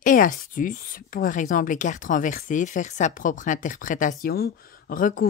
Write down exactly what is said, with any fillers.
et astuces, par exemple les cartes renversées, faire sa propre interprétation, recouvrir